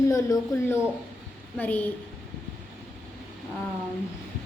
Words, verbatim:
లోకుల్లో మరి